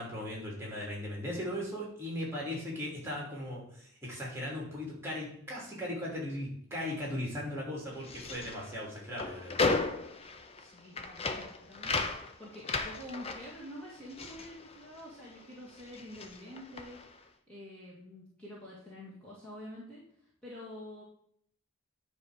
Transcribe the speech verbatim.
promoviendo el tema de la independencia y todo eso, y me parece que estaban como exagerando un poquito, cari casi caricaturiz caricaturizando la cosa porque fue demasiado exagerado. Sí, porque yo como mujer no me siento muy, o sea, yo quiero ser independiente, eh, quiero poder tener mis cosas obviamente, pero